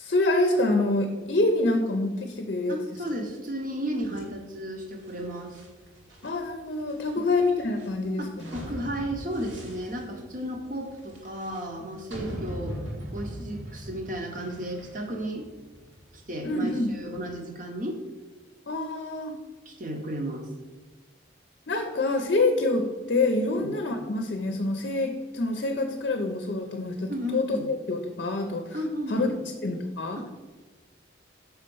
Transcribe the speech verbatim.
それあれですかね、あの、家になんか持ってきてくれるやつあ、ですか？そうです。普通に家に配達してくれます。ああ、なるほど。宅配みたいな感じですかあ、ね。宅配、そうですね。なんか普通のコープとか、まあ、生協、オイシックスみたいな感じで自宅に来て、うんう毎ん。週同じ時間にああ、来てくれます。なんか生協っていろんなのありますよね。その生、その生活クラブもそうだと思うんですけど、うんうんトート生協とか、あとうんうんうんうんパルシステムとか。